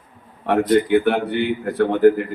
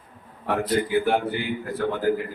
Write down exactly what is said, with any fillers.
R J केदारजी त्याच्यामध्ये